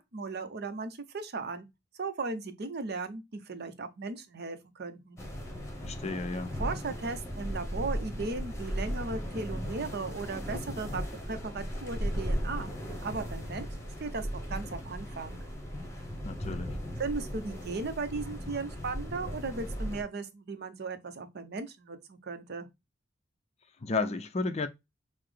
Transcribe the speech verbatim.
Mulle oder manche Fische an. So wollen sie Dinge lernen, die vielleicht auch Menschen helfen könnten. Verstehe, ja. Forscher testen im Labor Ideen wie längere Telomere oder bessere Ra- Reparatur der D N A. Aber beim Menschen steht das noch ganz am Anfang. Natürlich. Findest du die Gene bei diesen Tieren spannender oder willst du mehr wissen, wie man so etwas auch beim Menschen nutzen könnte? Ja, also ich würde gerne